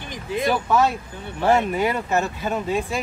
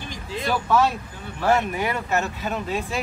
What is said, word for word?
Me deu. Seu pai? Maneiro, cara, eu quero um desse aí.